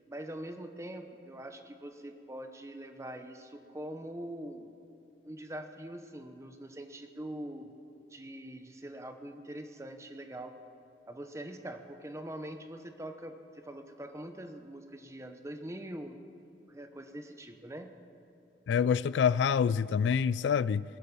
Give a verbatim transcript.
Mas ao mesmo tempo, eu acho que você pode levar isso como um desafio, assim, no, no sentido de, de ser algo interessante, legal a você arriscar, porque normalmente você toca, você falou que você toca muitas músicas de anos dois mil, é, coisas desse tipo, né? É, eu gosto de tocar house também, sabe?